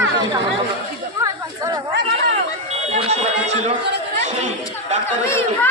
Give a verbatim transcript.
পরিষেবা ছিল সেই ডাক্তারের